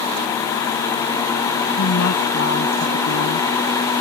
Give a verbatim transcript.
Enough.